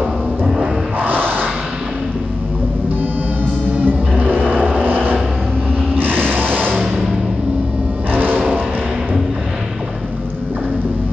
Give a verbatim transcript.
(no speech)